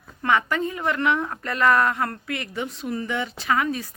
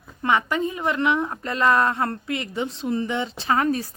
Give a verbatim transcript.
मातंग हिलवरनं आपल्याला हम्पी एकदम सुंदर छान दिसतं.